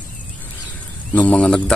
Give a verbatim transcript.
nung mga nagda